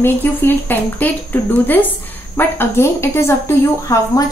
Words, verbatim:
make you feel tempted to do this. But again, it is up to you how much